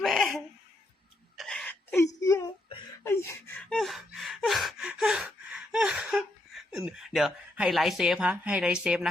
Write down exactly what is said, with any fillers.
แม่ไอ้เหี้ยไอ้เดี๋ยวให้ไลฟ์เซฟฮะให้ไลฟ์เซฟนะ